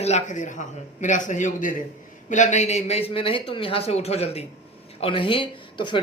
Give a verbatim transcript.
ला के दे रहा हूँ, मेरा सहयोग दे दे। मिला नहीं नहीं मैं इसमें नहीं, तुम यहाँ से उठो जल्दी, और नहीं तो फिर